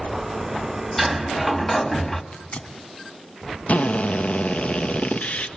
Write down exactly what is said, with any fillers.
(no speech)